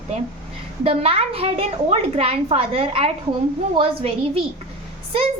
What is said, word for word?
The man had an old grandfather at home who was very weak. Since